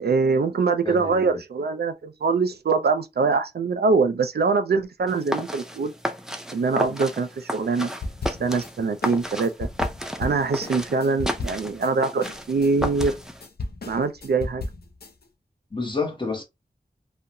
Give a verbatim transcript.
إيه، ممكن بعد كده اغير آه، الشغلانه اللي انا فيها خالص وابقى مستواي احسن من الاول. بس لو انا فضلت فعلا زي ما انت بتقول ان انا افضل في نفس الشغلانه سنه سنتين ثلاثه، انا هحس ان فعلا يعني انا ضيعت وقت كتير ما عملتش بيه اي حاجه. بالظبط. بس